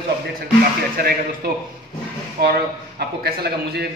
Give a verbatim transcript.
तो आप देख सकते हैं काफ़ी अच्छा रहेगा दोस्तों। और आपको कैसा लगा मुझे